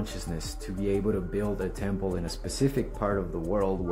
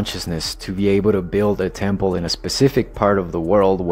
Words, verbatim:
consciousness to be able to build a temple in a specific part of the world